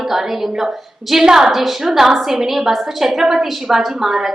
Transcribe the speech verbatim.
కార్యాలయంలో జిల్లా అధ్యక్షులు దాసేమిని బస్వ ఛత్రపతి శివాజీ మహారాజ్